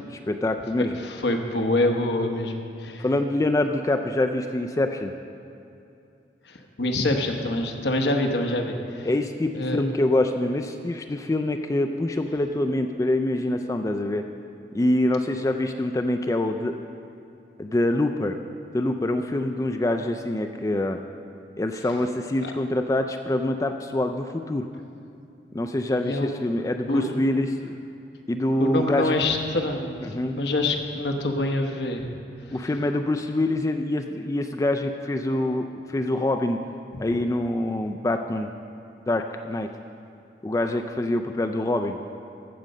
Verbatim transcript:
Espetáculo mesmo. Foi bué boa mesmo. Falando de Leonardo DiCaprio, já viste Inception? O Inception também, também já vi, também já vi. É esse tipo de uh... filme que eu gosto mesmo. Esses tipos de filme é que puxam pela tua mente, pela imaginação, estás a ver? E não sei se já viste um também que é o The, The Looper. The Looper é um filme de uns gajos assim, é que uh, eles são assassinos contratados para matar pessoal do futuro. Não sei se já viste é, este filme. É de Bruce Willis e do o nome gajo... não é estranho, uhum. Mas acho que não estou bem a ver. O filme é do Bruce Willis e esse, e esse gajo que fez o, fez o Robin aí no Batman Dark Knight. O gajo é que fazia o papel do Robin.